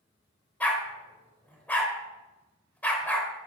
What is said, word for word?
(no speech)